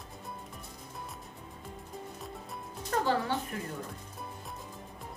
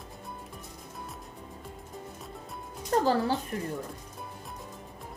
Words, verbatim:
Tabanıma sürüyorum.